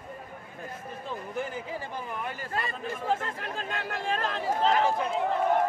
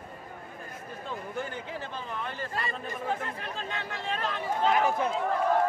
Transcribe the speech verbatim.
त्यस्तो हुँदैन के नेपालमा अहिले शासन नेपालको नाममा लिएर अनि